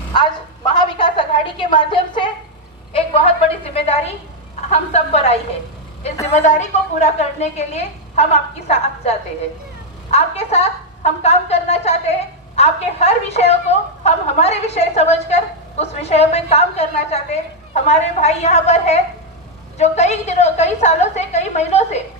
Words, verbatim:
आज महाविकास आघाड़ी के माध्यम से एक बहुत बड़ी जिम्मेदारी हम सब पर आई है। इस जिम्मेदारी को पूरा करने के लिए हम आपके साथ चाहते हैं, आपके साथ हम काम करना चाहते हैं। आपके हर विषयों को हम हमारे विषय समझकर उस विषय में काम करना चाहते हैं। हमारे भाई यहाँ पर है जो कई दिनों कई सालों से कई महीनों से